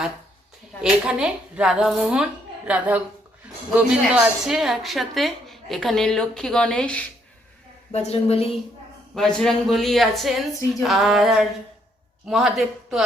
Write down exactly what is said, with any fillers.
আর এখানে রাধামোহন রাধা গোবিন্দ আছে একসাথে। এখানে লক্ষ্মী গণেশ বজরংবলী বজরংবলী আছেন আর মহাদেব তো